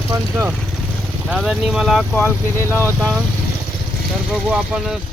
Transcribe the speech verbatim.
पंच दादांनी मला कॉल केलेला होता, तर बघू आपण